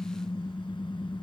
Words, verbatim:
(no speech)